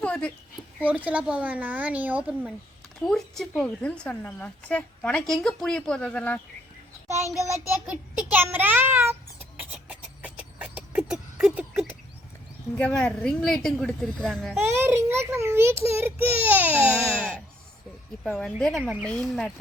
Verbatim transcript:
போகுது. பொடிச்சலாம் போவேனா, நீ ஓப்பன் பண்ணு. புரிச்சு போகுதுன்னு சொன்னம்மா. சே, உனக்கு எங்கே புரிய போகுது அதெல்லாம்? இங்கே பார்த்தியா குட்டி கேமரா, இங்கே ரிங் லைட்டும் கொடுத்துருக்குறாங்க. ரிங் லைட் நம்ம வீட்டில் இருக்கு. இப்போ வந்து நம்ம மெயின் மேட்டர்